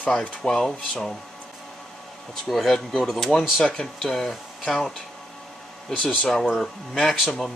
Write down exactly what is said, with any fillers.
five twelve, so let's go ahead and go to the one second uh, count. This is our maximum